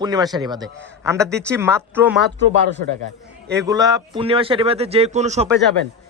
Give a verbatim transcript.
পূর্ণিমা শাড়ি বাদে আমরা দিচ্ছি মাত্র মাত্র বারোশো টাকায়। এগুলা পূর্ণিমা শাড়ি বাদে যে কোনো শপে যাবেন